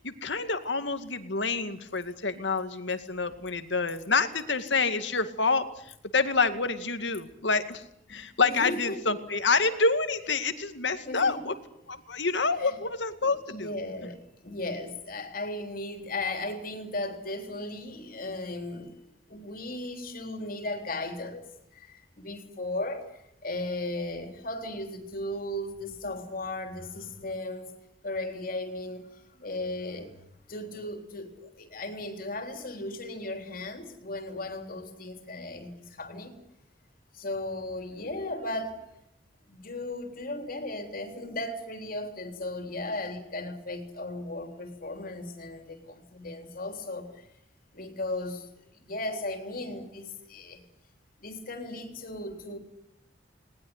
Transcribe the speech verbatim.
you kind of almost get blamed for the technology messing up when it does. Not that they're saying it's your fault, but they'd be like, what did you do? Like, like I did something. I didn't do anything. It just messed up. What, what you know, what, what was I supposed to do? Yeah, yes, I, I need. I, I think that definitely um, we should need a guidance before uh, how to use the tools, the software, the systems correctly. I mean, uh, to, to, to, I mean, to have the solution in your hands when one of those things can, is happening. So yeah, but you you don't get it. I think that's really often. So yeah, it can affect our work performance and the confidence also because yes, I mean this eh, this can lead to to